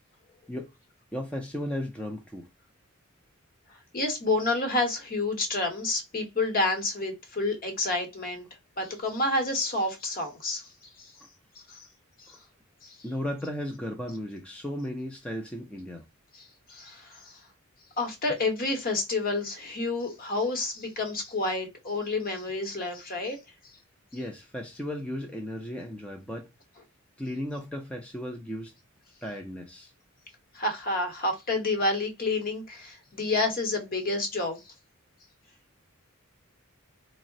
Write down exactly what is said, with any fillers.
Your, your festival has drum too. Yes, Bonalu has huge drums. People dance with full excitement. Batukamma has a soft songs. Navratra has Garba music, so many styles in India. After every festival, Hugh house becomes quiet. Only memories left, right? Yes, festival gives energy and joy, but cleaning after festivals gives tiredness. Haha. After Diwali cleaning, Diyas is the biggest job.